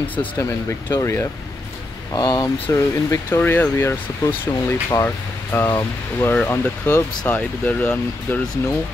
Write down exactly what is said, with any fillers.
system in Victoria. Um, so in Victoria we are supposed to only park um, where on the curb side there, um, there is no